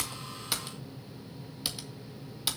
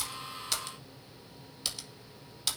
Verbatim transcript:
(no speech)